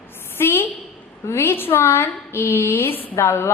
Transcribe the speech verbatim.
See which one is the